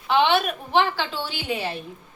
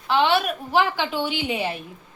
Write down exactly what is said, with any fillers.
और वह कटोरी ले आई।